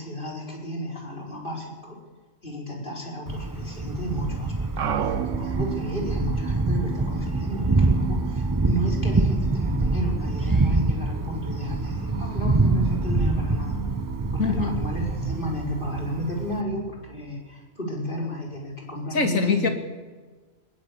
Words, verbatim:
necesidades que tiene a lo más básico e intentar ser autosuficiente en muchos aspectos. Algo que ella, mucha gente lo está consiguiendo, que no, no es que necesite tener dinero, nadie va a llegar al punto ideal de decir, no, no, no necesito dinero para nada. Porque uh-huh. los animales enferman hay que pagarle al veterinario, porque tú te enfermas y tienes que comprar. Sí, servicio.